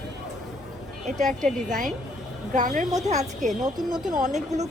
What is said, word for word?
এটা একটা ডিজাইন গ্রাউন্ডের মধ্যে আজকে নতুন নতুন অনেকগুলো